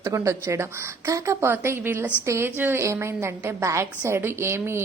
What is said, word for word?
ఎత్తుకుంటూ వచ్చేయడం. కాకపోతే వీళ్ళ స్టేజ్ ఏమైందంటే బ్యాక్ సైడ్ ఏమి